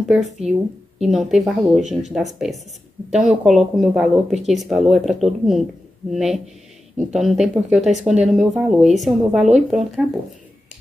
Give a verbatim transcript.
o perfil e não ter valor, gente, das peças. Então, eu coloco o meu valor porque esse valor é para todo mundo, né? Então, não tem por que eu estar escondendo o meu valor. Esse é o meu valor e pronto, acabou.